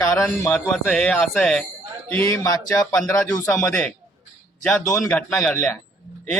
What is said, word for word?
कारण महत्त्वाचं हे असं आहे की मागच्या पंधरा दिवसामध्ये ज्या दोन घटना घडल्या,